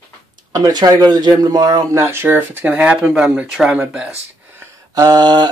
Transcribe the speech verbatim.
I'm going to try to go to the gym tomorrow. I'm not sure if it's going to happen, but I'm going to try my best. Uh,